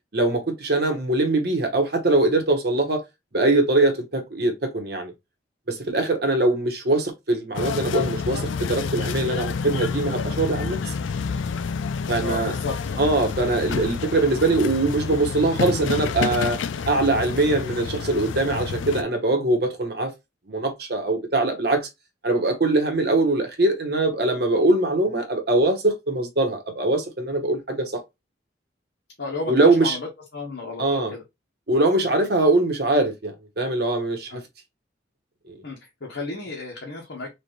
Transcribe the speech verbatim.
لو ما كنتش أنا مُلِم بيها، أو حتى لو قدرت أوصل لها بأي طريقةٍ تك تكن يعني. بس في الآخر أنا لو مش واثق في المعلومات اللي أنا باقولها، مش واثق في دراستي العلمية اللي أنا هاخدها دي، ما هابقاش راضي عن نفسي. آه فأنا بالضبط. آه، فأنا ال الفكرة بالنسبة لي ومش بابُص لها خالص إن أنا أبقى أعلى علميًا من الشخص اللي قدّامي، علشان كده أنا باواجهه وبادخل معاه في مناقشة أو بتاع، لأ بالعكس، أنا بابقى كل هَمّي الأول والأخير إن أنا أبقى لمّا باقول معلومة أبقى واثق في مصدرها، أبقى واثق إن أنا باقول حاجة صح. آه، اللي هو ما ولو تقولش مش معلومات مثلًا غلط أو آه، كده. ولو مش عارفها هاقول مش عارف يعني، فاهم؟ اللي هو مش هافتي. إمم، طب خلّيني آآ خلّيني أدخل معاك